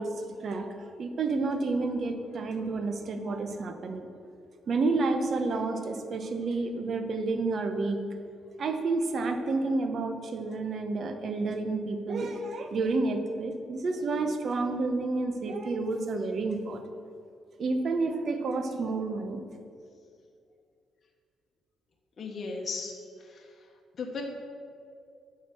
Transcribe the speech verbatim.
track, people do not even get time to understand what is happening. Many lives are lost, especially where buildings are weak. I feel sad thinking about children and uh, elderly people during earthquake. This is why strong building and safety rules are very important, even if they cost more money. Yes. People